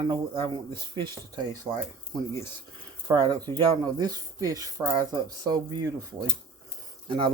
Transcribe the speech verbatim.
I know what I want this fish to taste like when it gets fried up. Because y'all know this fish fries up so beautifully. And I